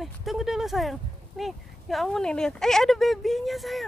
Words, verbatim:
Tunggu dulu sayang. Nih, ya ampun nih lihat. Eh ada babynya sayang.